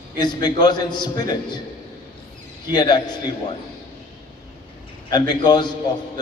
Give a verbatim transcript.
is because in spirit he had actually won. And because of the